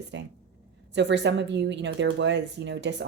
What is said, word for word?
So for some of you, you know, there was, you know, dishonor